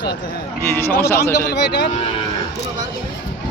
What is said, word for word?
জি জি সমস্যা আছে।